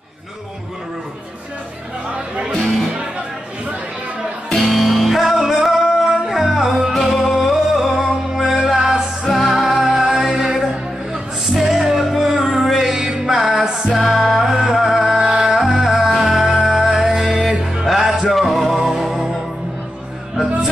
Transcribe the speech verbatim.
Another one we're gonna ruin. How long, how long will I slide, separate my side? I don't. I don't